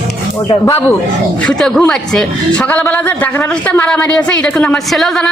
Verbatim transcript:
বাবু শুতে ঘুমাচ্ছে, সকালবেলা যে ডাক্তারের সাথে মারামারি আছে এটা কিন্তু আমার ছেলেও জানা